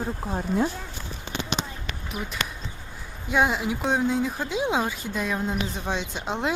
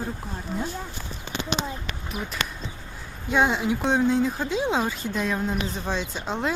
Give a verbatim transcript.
Перукарня. Тут. Я ніколи в неї не ходила, орхідея вона називається, але